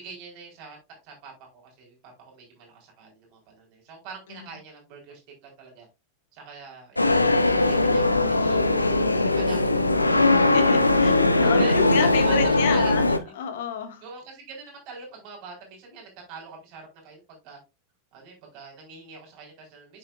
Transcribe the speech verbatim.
Bigay niya na yun sa ta sa papa ko kasi yung papa ko medyo malakas sa kanin nung mga panahon na yun. So, parang kinakain niya lang burger steak lang talaga. Tsaka ilalagay niya yung kanyang Noodles nga, favorite niya, ah. Oo. Oo, kasi gano'n naman talaga 'pag mga bata. Minsan nga nagtatalo kami sa harap ng kainan pagka ano, eh, pagka nanghihingi ako sa kanya tapos ano,